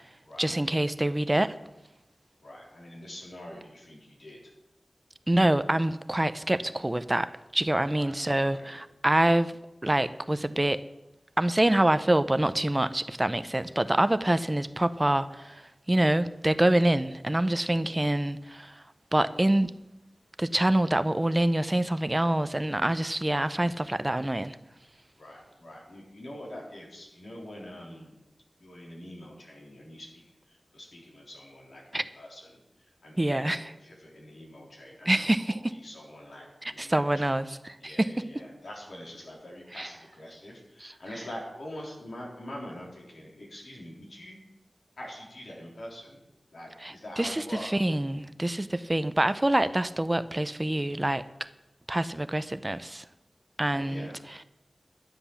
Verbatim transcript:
just in case they read it. Right, and in this scenario, do you think you did? No, I'm quite skeptical with that. Do you get what I mean? So I've like was a bit, I'm saying how I feel, but not too much, if that makes sense. But the other person is proper, you know, they're going in. And I'm just thinking, but in the channel that we're all in, you're saying something else. And I just, yeah, I find stuff like that annoying. Right, right. You, you know what that gives? You know when um you're in an email chain and you speak, you're speaking with someone like in person. And yeah. In the email chain, and someone like someone else. Yeah, yeah. That's when it's just like very passive aggressive. And it's like almost in my, in my mind, I'm thinking, excuse me, would you actually do that in person? Like, is that this is the thing. This is the thing. But I feel like that's the workplace for you, like passive aggressiveness. And yeah.